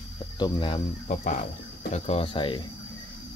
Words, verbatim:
ต้มน้ำเปล่าๆแล้วก็ใส่